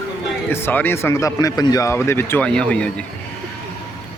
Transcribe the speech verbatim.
ਇਹ ਸਾਰੀਆਂ ਸੰਗਤਾਂ ਆਪਣੇ ਪੰਜਾਬ ਦੇ ਵਿੱਚੋਂ ਆਈਆਂ ਹੋਈਆਂ ਜੀ।